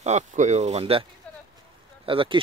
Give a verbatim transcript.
Akkor jó van, de ez a kis